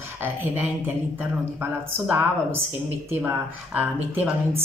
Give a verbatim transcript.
eh, eventi all'interno di Palazzo D'Avalos che metteva, eh, mettevano insieme